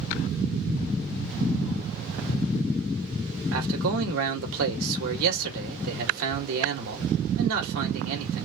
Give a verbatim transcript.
After going round the place where yesterday they had found the animal and not finding anything,